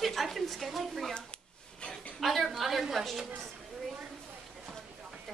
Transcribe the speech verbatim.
I can schedule for you. Other other questions.